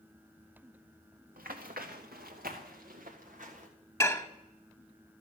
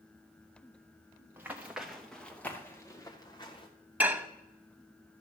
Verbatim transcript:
(no speech)